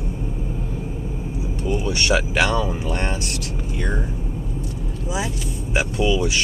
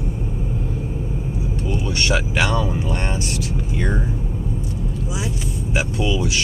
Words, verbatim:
The pool was shut down last year. What? That pool was